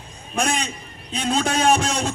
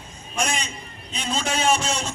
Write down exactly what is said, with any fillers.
మరి ఈ నూట యాభై